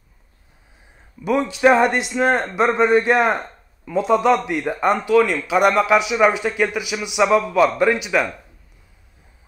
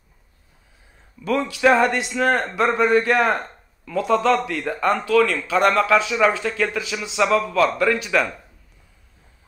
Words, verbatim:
Bu ikkita hadisni bir-biriga mutadod deydi, antonim, qarama-qarshi ravishda keltirishimiz sababi bor. Birinchidan,